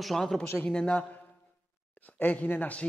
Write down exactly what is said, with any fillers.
ο άνθρωπος έγινε ένα, έγινε ένα